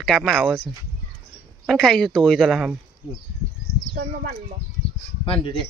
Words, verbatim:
กลับมาเอามันใครคือตุยตัวละครับต้นมันบ่มันอยู่ดิ